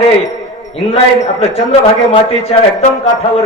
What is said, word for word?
इंद्रायणी आपल्या चंद्रभागे मातेच्या एकदम काठावर